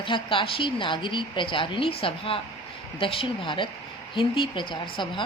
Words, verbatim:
तथा काशी नागरी प्रचारिणी सभा दक्षिण भारत हिंदी प्रचार सभा